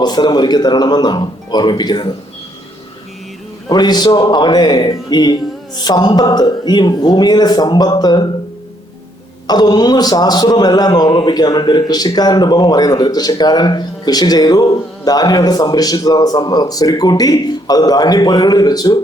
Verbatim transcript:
അവസരം ഒരുക്കി തരണമെന്നാണ് ഓർമ്മിപ്പിക്കുന്നത്. അപ്പോൾ ഈശോ അവനെ ഈ സമ്പത്ത്, ഈ ഭൂമിയിലെ സമ്പത്ത് അതൊന്നും ശാശ്വതമല്ല എന്ന് ഓർമ്മിപ്പിക്കാൻ വേണ്ടി ഒരു കൃഷിക്കാരന്റെ ഉപമ പറയുന്നുണ്ട്. ഒരു കൃഷിക്കാരൻ കൃഷി ചെയ്തു, ധാന്യമൊക്കെ സംരക്ഷിച്ചു സ്വരുക്കൂട്ടി, അത് ധാന്യപ്പൊലകളിൽ വെച്ചു.